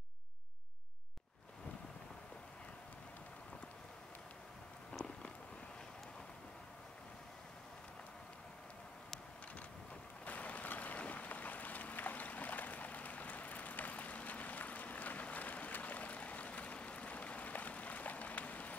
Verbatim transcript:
(no speech)